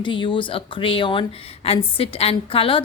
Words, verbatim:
to use a crayon and sit and color